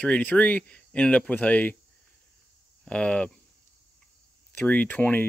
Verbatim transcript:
three eighty-three, ended up with a uh, three twenty